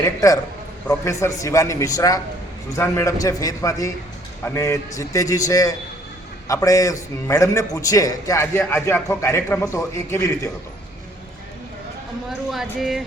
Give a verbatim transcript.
Director professor Shivani Mishra, Sussanne madam છે ફેથમાંથી અને જીતેજી છે. આપણે મેડમને પૂછીએ કે આજે આજે આખો કાર્યક્રમ હતો એ કેવી રીતે હતો. અમારું આજે